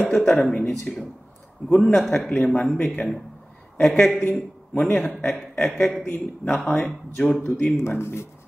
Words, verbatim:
হয়তো তারা মেনেছিল। গুণ না থাকলে মানবে কেন? এক একদিন মনে এক এক একদিন না হয় জোর দুদিন মানবে।